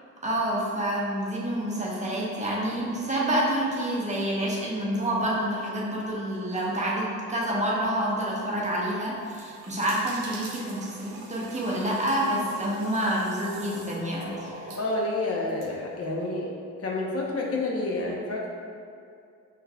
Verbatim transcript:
آه، فدي من المسلسلات يعني مسلسلات بقى تركي زي العشق الممنوع برضه من الحاجات برضه اللي لو اتعادت كذا مرّة هافضل أتفرّج عليها، مش عارفة أنتِ ليكِ في المسلسلات التركي والّا لأ، بس هُم لذاذ جدًا يعني. آه ليّا يعني كان من فترة كده ليّا يعني اتفرجت